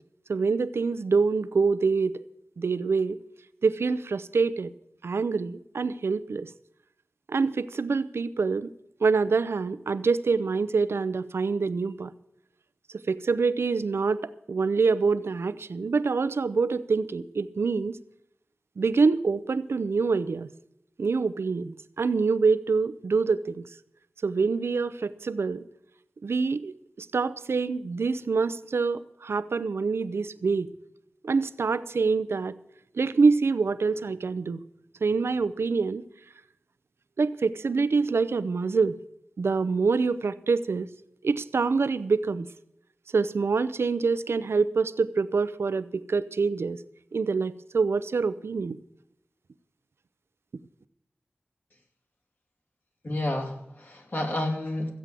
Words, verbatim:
So when the things don't go their, their way, they feel frustrated, angry, and helpless. And fixable people, on the other hand, adjust their mindset and uh, find the new path. So flexibility is not only about the action but also about the thinking. It means begin open to new ideas, new opinions, and new way to do the things. So when we are flexible, we stop saying this must uh, happen only this way and start saying that let me see what else I can do. So in my opinion, like flexibility is like a muscle. The more you practice it, it's stronger it becomes. So small changes can help us to prepare for a bigger changes in the life. So what's your opinion? Yeah. Uh, um,